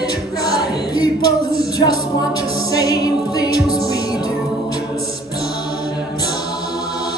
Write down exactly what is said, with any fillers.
People who just want the same things we do.